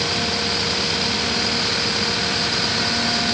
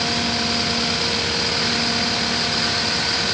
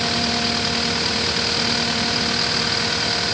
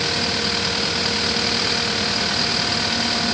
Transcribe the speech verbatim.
(no speech)